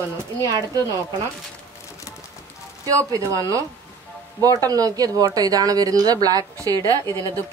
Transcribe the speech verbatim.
ഇനി അടുത്ത് നോക്കണം. ടോപ്പ് ഇത് വന്നു. ബോട്ടം നോക്കി, അത് ബോട്ടം ഇതാണ് വരുന്നത്, ബ്ലാക്ക് ഷെയ്ഡ്. ഇതിന്